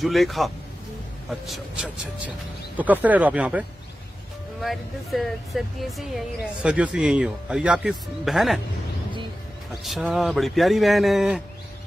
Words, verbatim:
जुलेखा। अच्छा अच्छा अच्छा अच्छा। तो कब से रह रहे हो आप यहाँ पे? हमारी तो सदियों से यही रह सदियों से यही हो। ये आपकी बहन है जी? अच्छा, बड़ी प्यारी बहन है।